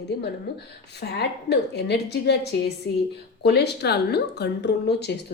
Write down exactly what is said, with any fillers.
ఇది మనము ఫ్యాట్ను ఎనర్జీగా చేసి కొలెస్ట్రాల్ను కంట్రోల్లో చేస్తుంది.